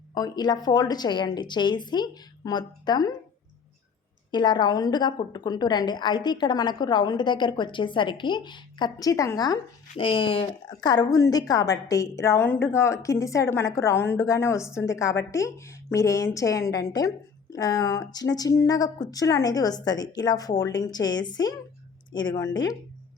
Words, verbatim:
ఇలా ఫోల్డ్ చేయండి. చేసి మొత్తం ఇలా రౌండ్గా కుట్టుకుంటూ రండి. అయితే ఇక్కడ మనకు రౌండ్ దగ్గరకు వచ్చేసరికి ఖచ్చితంగా కరువు ఉంది కాబట్టి రౌండ్గా కింది సైడ్ మనకు రౌండ్గానే వస్తుంది కాబట్టి మీరు ఏం చేయండి అంటే చిన్న చిన్నగా కుచ్చులు అనేది వస్తుంది. ఇలా ఫోల్డింగ్ చేసి ఇదిగోండి